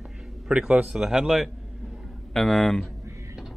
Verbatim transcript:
pretty close to the headlight, and then